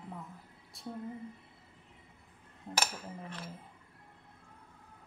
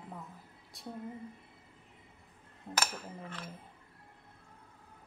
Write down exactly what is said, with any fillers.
màu trắng, put in the